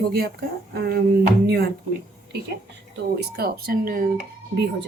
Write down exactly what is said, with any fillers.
हो गया आपका न्यूयॉर्क में, ठीक है। तो इसका ऑप्शन बी हो जाए।